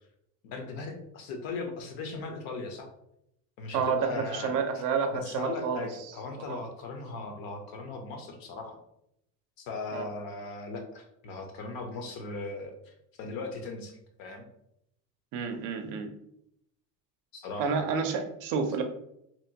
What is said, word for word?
برد برد، اصل ايطاليا، اصل ده شمال ايطاليا صح؟ فمش اه ده احنا في هتبقى. الشمال، احنا لا احنا في بس الشمال اقول لك حاجه، خالص. هو انت لو هتقارنها لو هتقارنها بمصر بصراحه، مم. فلا. لو هتقارنها بمصر آه، فدلوقتي تنزل، فاهم؟ مم. مم. مم. صراحه. انا انا شا... شوف